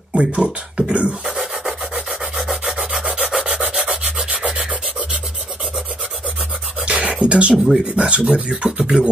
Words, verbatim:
we put the blue. It doesn't really matter whether you put the blue